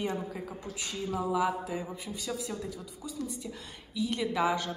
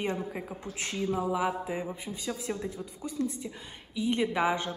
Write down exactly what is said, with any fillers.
пенкой, капучино, латте, в общем, все, все вот эти вот вкусности, или даже